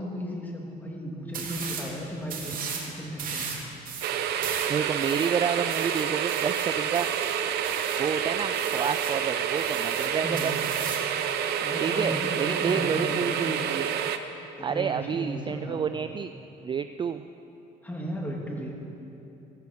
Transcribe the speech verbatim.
Còn đi ra bên này đi cũng rất cho chúng ta vô cái nào quá khó được vô còn là chúng ta cái ठीक है लेकिन दो very पूरी अरे अभी recent में वो नहीं आई थी रेड टू हाँ यार रेड टू